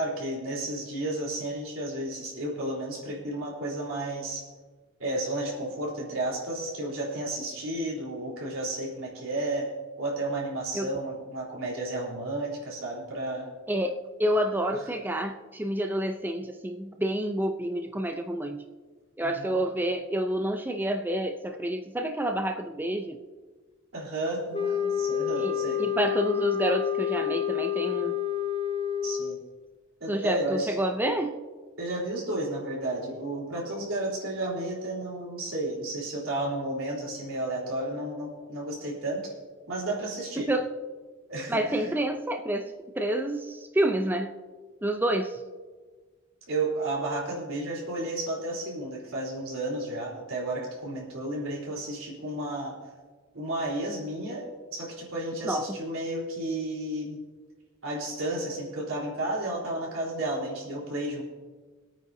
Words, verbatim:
Claro que nesses dias, assim, a gente às vezes, eu pelo menos prefiro uma coisa mais é, zona de conforto, entre aspas, que eu já tenha assistido, ou que eu já sei como é que é, ou até uma Eu, animação, uma, uma comédiazinha romântica, sabe? Pra... é, eu adoro pegar filme de adolescente, assim, bem bobinho de comédia romântica. Eu acho que eu vou ver, eu não cheguei a ver, se acredita, sabe aquela Barraca do Beijo? Aham, uhum. E, e para todos os garotos que eu já amei também tem um. Sim. Tu já é, tu chegou a ver? Eu já vi os dois, na verdade. O Pra Todos os Garotos que eu já vi, até não, não sei. Não sei se eu tava num momento assim meio aleatório, não, não, não gostei tanto. Mas dá pra assistir. Mas tem três, três, três filmes, né? Dos dois. Eu, a Barraca do Beijo, acho que eu olhei só até a segunda, que faz uns anos já. Até agora que tu comentou, eu lembrei que eu assisti com uma, uma ex minha, só que tipo, a gente Nossa. assistiu meio que à distância, assim, porque eu tava em casa e ela tava na casa dela, né? A gente deu play junto.